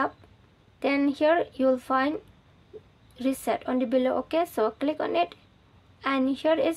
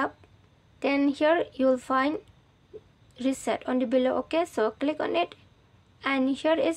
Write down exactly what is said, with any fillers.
up, then here you will find reset on the below. Okay, so click on it, and here is